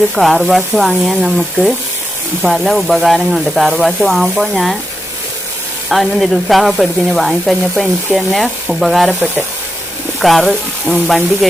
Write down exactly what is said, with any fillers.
Car wash വാങ്ങിയാൽ നമുക്ക് പല ഉപകാരങ്ങളുണ്ട്. കാർ വാഷ് വാങ്ങുമ്പോൾ ഞാൻ അവനെ നിരുത്സാഹപ്പെടുത്തി വാങ്ങിക്കഴിഞ്ഞപ്പോൾ എനിക്ക് തന്നെ ഉപകാരപ്പെട്ട് കാറ് വണ്ടി